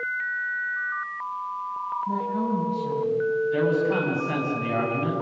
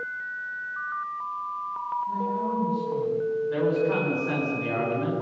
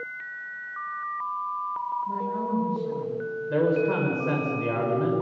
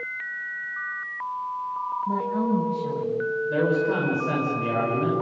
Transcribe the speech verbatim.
There was common sense in the argument.